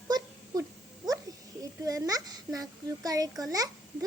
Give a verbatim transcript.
put put put এইটো এমা নাক জোকাৰি ক'লে